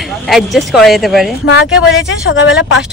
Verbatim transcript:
Adjust করা যেতে পারে। মাকে বলেছে সকালবেলা পাঁচটা